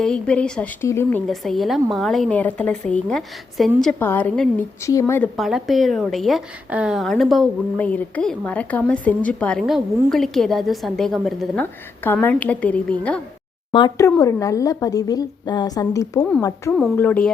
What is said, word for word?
தேய்பிறை சஷ்டியிலும் நீங்கள் செய்யலாம், மாலை நேரத்தில் செய்யுங்க, செஞ்சு பாருங்கள். நிச்சயமாக இது பல பேருடைய அனுபவ உண்மை இருக்குது. மறக்காமல் செஞ்சு பாருங்கள். உங்களுக்கு ஏதாவது சந்தேகம் இருந்ததுன்னா கமெண்ட்டில் தெரிவிங்க. மற்றும் ஒரு நல்ல பதிவில் சந்திப்போம். மற்றும் உங்களுடைய